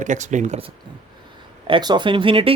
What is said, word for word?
Explain कर सकते हैं। X of infinity